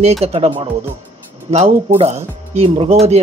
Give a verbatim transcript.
ಅನೇಕ ತಡ ಮಾಡುವುದು. ನಾವು ಕೂಡ ಈ ಮೃಗವಧೆಯ